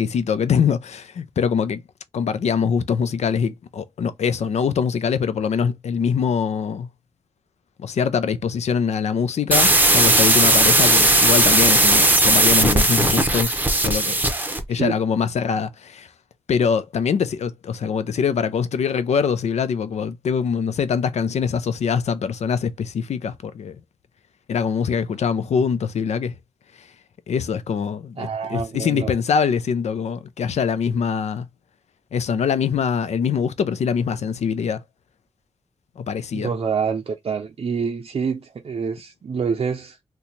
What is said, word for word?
que tengo, pero como que compartíamos gustos musicales y o, no, eso, no gustos musicales, pero por lo menos el mismo o cierta predisposición a la música con esta última pareja que igual también como, compartíamos los mismos gustos, solo que ella era como más cerrada. Pero también te, sir- o sea, como te sirve para construir recuerdos y bla, tipo, como tengo, como, no sé, tantas canciones asociadas a personas específicas porque era como música que escuchábamos juntos y bla, que eso es como, Ah, es, es entiendo. indispensable, siento, como que haya la misma, eso, no la misma, el mismo gusto, pero sí la misma sensibilidad, o parecida. Total, total. Y sí, es, lo dices